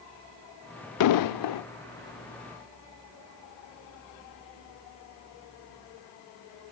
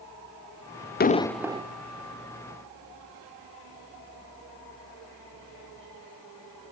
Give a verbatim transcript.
(no speech)